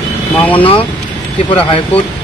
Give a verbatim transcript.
মহামান্য ত্রিপুরা হাইকোর্ট